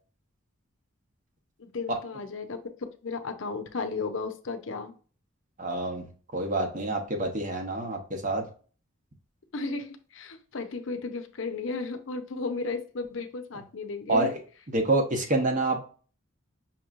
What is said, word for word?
दिन तो आ जाएगा, पर कब मेरा अकाउंट खाली होगा उसका क्या? अम, कोई बात नहीं, आपके पति है ना आपके साथ। अरे, पति को ही तो गिफ्ट करनी है, और वो मेरा इसमें बिल्कुल साथ नहीं देंगे। और देखो इसके अंदर ना आप